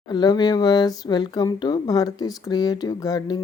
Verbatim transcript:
Hello viewers, welcome to Bharati's Creative Gardening